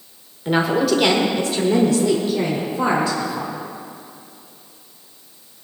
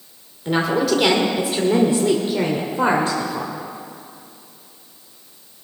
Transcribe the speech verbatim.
And off it went again, its tremendous leap carrying it far into the hall.